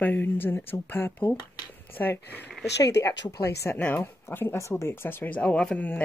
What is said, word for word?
bones and it's all purple. So let's show you the actual playset now. I think that's all the accessories. Oh, other than